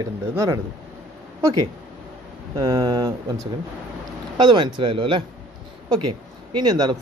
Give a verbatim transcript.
എന്ന് പറയുന്നത്. Okay, one second, അത് മനസ്സിലായല്ലോ അല്ലേ? ഓക്കെ, ഇനി എന്താണ്